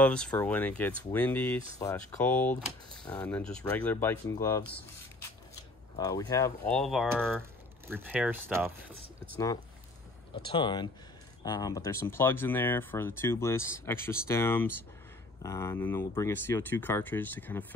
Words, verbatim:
gloves for when it gets windy slash cold, uh, and then just regular biking gloves. Uh, we have all of our repair stuff. It's, it's not a ton, um, but there's some plugs in there for the tubeless, extra stems, uh, and then we'll bring a C O two cartridge to kind of